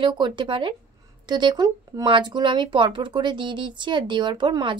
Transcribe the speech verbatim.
করতে পারেন। তো দেখুন মাছগুলো আমি পরপর করে দিয়ে দিচ্ছি, আর দেওয়ার পর মাছ